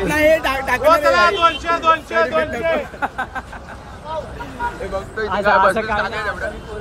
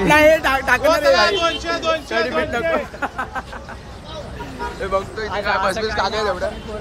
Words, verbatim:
नाही टाकणार आहे बघतो इथे काय बस बस काय नाही एवढं